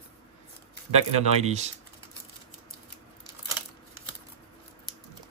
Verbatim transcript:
back in the nineties.